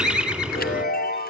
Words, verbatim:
(no speech)